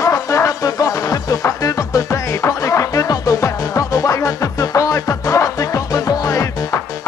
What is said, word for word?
I'm never gonna live the fight is not the same. Trying to keep you not the way, not the way. Had to survive, that's how I think of the life.